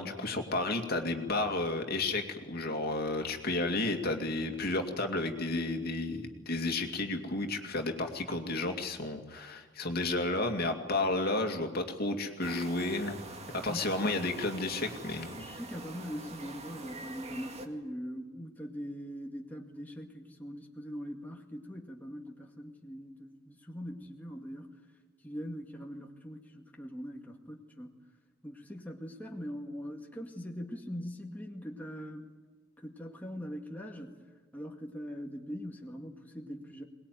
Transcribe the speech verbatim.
Du coup, sur Paris, t'as des bars euh, échecs où genre euh, tu peux y aller et t'as des plusieurs tables avec des, des, des échiquiers du coup et tu peux faire des parties contre des gens qui sont qui sont déjà là. Mais à part là, je vois pas trop où tu peux jouer. À part si vraiment il y a des clubs d'échecs, mais Je sais qu'il y a pas mal aussi d'endroits, genre, par exemple à Marseille, euh, où tu as des, des tables d'échecs qui sont disposées dans les parcs et tout, et tu as pas mal de personnes qui, de- souvent des petits vieux hein, d'ailleurs, qui viennent, qui ramènent leurs pions et qui jouent toute la journée avec leurs potes, tu vois. Donc je sais que ça peut se faire, mais en- c'est comme si c'était plus une discipline que tu que tu appréhendes avec l'âge, alors que tu as des pays où c'est vraiment poussé dès le plus jeune.